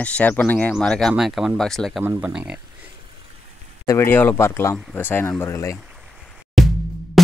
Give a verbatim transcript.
Share பண்ணுங்கள், மறக்காமல் comment பாக்ஸில் கமெண்ட் பண்ணுங்கள். இந்த வீடியோவில் பார்க்கலாம் விவசாய நண்பர்களே.